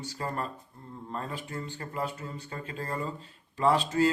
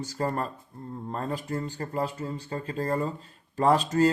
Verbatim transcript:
square minus two M square plus two M square কেটে গেল, plus two